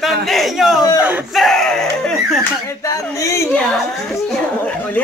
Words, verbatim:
¡Están niños! ¡Sí! ¡Están niñas!